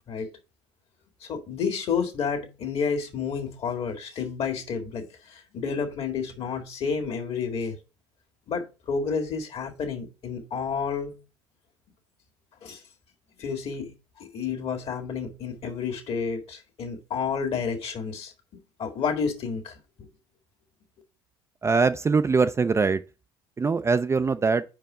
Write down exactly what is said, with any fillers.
right? So this shows that India is moving forward step by step. Like development is not same everywhere, but progress is happening in all. If you see, it was happening in every state, in all directions. Uh, what do you think? Uh, absolutely, you are saying right. You know, as we all know that